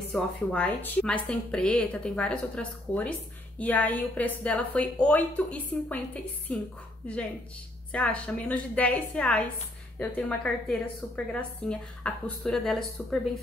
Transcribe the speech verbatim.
esse off-white, mas tem preta, tem várias outras cores. E aí o preço dela foi oito reais e cinquenta e cinco centavos. Gente, você acha? Menos de dez reais. Eu tenho uma carteira super gracinha. A costura dela é super bem feita.